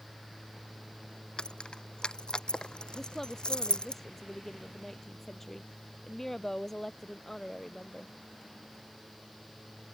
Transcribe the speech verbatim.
This club was still in existence in the beginning of the nineteenth century, and Mirabeau was elected an honorary member.